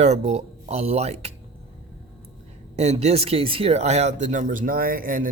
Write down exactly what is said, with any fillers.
variable alike. In this case here, I have the numbers nine and